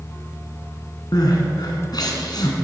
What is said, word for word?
(no speech)